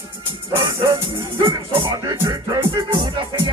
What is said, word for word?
Somebody can tell me